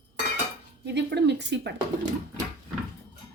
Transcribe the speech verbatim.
ఇది ఇప్పుడు మిక్సీ పడుతున్నాను.